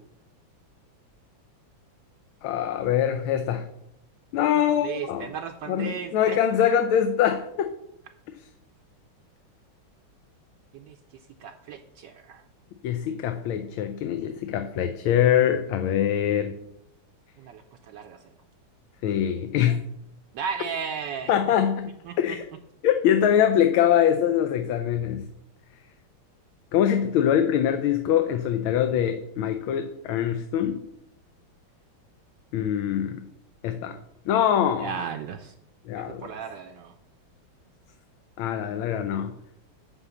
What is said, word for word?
A ver, esta. No, Listo, no no, respondiste. no alcancé a contestar. ¿Quién es Jessica Fletcher? Jessica Fletcher, ¿quién es Jessica Fletcher? A ver. Una respuesta larga, ¿no? Sí. ¡Dale! Yo también aplicaba estas en los exámenes. ¿Cómo se tituló el primer disco en solitario de Michael Armstrong? Mm, esta. ¡No! Diablos. Diablos. Por la larga de nuevo. Ah, la larga no.